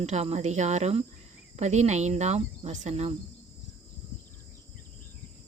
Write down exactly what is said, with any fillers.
மூன்றாம் அதிகாரம் பதினைந்தாம் வசனம்.